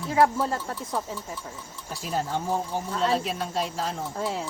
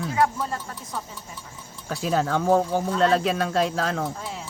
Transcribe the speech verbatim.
I-rub mo lang pati salt and pepper. Kasi na, wag mong lalagyan ng kahit na ano. Ayan.